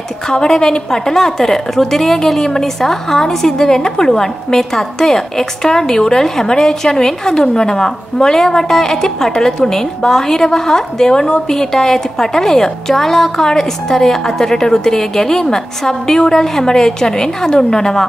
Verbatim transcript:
කවරවැනි පටල අතර රුධිරය ගැලීම නිසා හානි සිද්ධ වෙන්න පුළුවන්. මේ තත්ත්වය එක්ස්ට්‍රාඩියුරල් හැමරේජ් යනුවෙන් හඳුන්වනවා. මොළය වටා ඇති පටල තුනෙන් බාහිරව හා දෙවනුව පිහිටා ඇති පටලය ජාලාකාර ස්තරය අතරට රුධිරය ගැලීම සබ්ඩියුරල් හැමරේජ් යනුවෙන් හඳුන්වනවා.